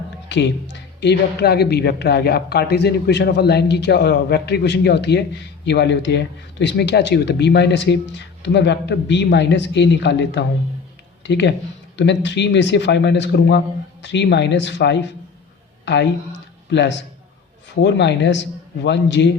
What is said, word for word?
के, ए वेक्टर आ गया, B vector आ गया। अब Cartesian equation of a line की क्या वेक्टर इक्वेशन क्या होती है, ये वाली होती है। तो इसमें क्या चाहिए होता है, बी माइनस ए, तो मैं वेक्टर बी माइनस ए निकाल लेता हूँ, ठीक है। तो मैं थ्री में से फाइव माइनस करूँगा, थ्री माइनस फाइव आई प्लस फोर माइनस वन जे